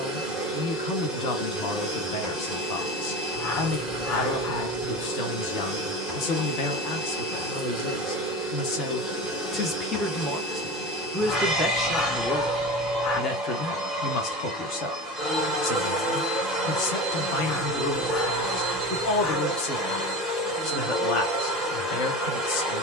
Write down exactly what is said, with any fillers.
When you come with Japanese models, the bear still comes. Only I recollect the stones young, and so when the bear asks what the hell is this, you must say, "'Tis Peter de Martin, who is the best shot in the world." And after that, you must help yourself. So you set to bind him with all the ropes in, so that at last the bear couldn't stay.